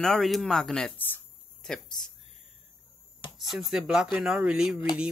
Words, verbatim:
not really magnets tips, since they're black, they're not really really